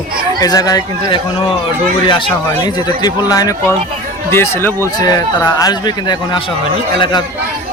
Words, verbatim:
এই জায়গায় কিন্তু এখনও ডুবুরি আসা হয়নি, যেহেতু ত্রিপল লাইনে কল দিয়েছিল, বলছে তারা আসবে, কিন্তু এখনো আসা হয়নি। এলাকার